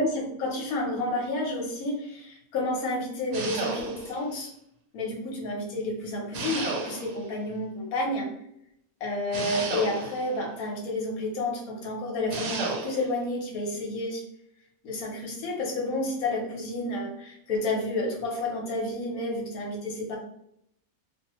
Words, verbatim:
C'est quand tu fais un grand mariage aussi, commence à inviter, heu, les oncles et les tantes, mais du coup, tu dois inviter les cousins, cousines, plus les compagnons, compagnes, heu et après, ben, tu as invité les oncles et tantes, donc tu as encore de la famille un peu plus éloignée qui va essayer de s'incruster. Parce que bon, si tu as la cousine, heu, que tu as vue, heu, trois fois dans ta vie, mais vu que tu as invité ses pa